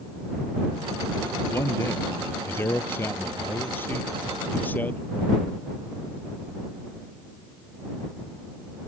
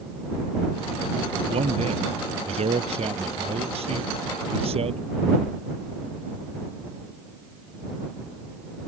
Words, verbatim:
One day, Derek sat in the pilot's seat and said,